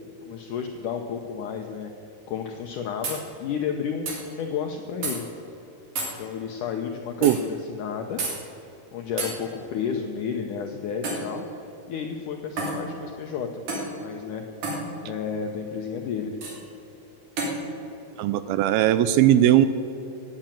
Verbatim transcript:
começou a estudar um pouco mais, né, como que funcionava, e ele abriu um, um negócio para ele. Então ele saiu de uma carteira assinada, onde era um pouco preso nele, né, as ideias e tal, e aí ele foi para essa parte mais P J, mais, né, é, da empresinha dele. Caramba, cara, é, você me deu um,